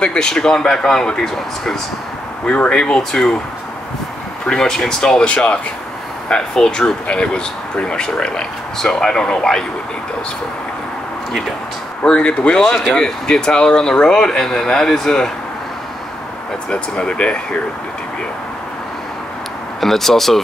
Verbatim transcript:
I think they should have gone back on with these ones because we were able to pretty much install the shock at full droop and it was pretty much the right length. So I don't know why you would need those for anything. You don't. We're gonna get the wheel on, get, get Tyler on the road, and then that is a that's that's another day here at the D B O. And that's also